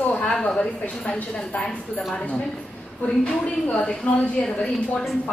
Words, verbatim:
So have a very special mention and thanks to the management for including uh, technology as a very important part.